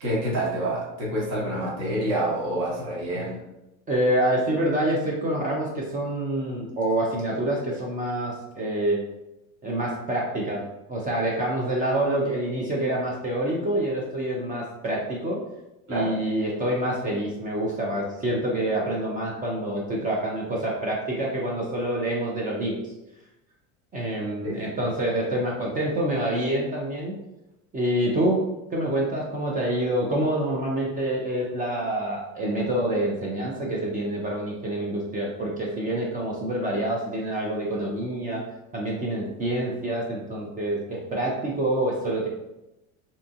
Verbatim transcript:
¿Qué, qué tal te va? ¿Te cuesta alguna materia o vas re bien? Eh, a decir verdad, yo estoy con ramos que son, o asignaturas que son más, eh, eh, más prácticas. O sea, dejamos de lado lo que, el inicio que era más teórico y ahora estoy en más práctico Claro. y estoy más feliz, me gusta más. Siento que aprendo más cuando estoy trabajando en cosas prácticas que cuando solo leemos de los libros. Em, Sí, sí. entonces estoy más contento, me va bien también. ¿Y tú qué me cuentas? ¿Cómo te ha ido? ¿Cómo normalmente es la, el método de enseñanza que se tiene para un ingeniero industrial? Porque si bien es como súper variado, si tienen algo de economía, también tienen ciencias, entonces ¿es práctico o es solo teórico?